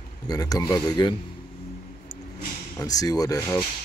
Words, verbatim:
I'm gonna come back again and see what I have.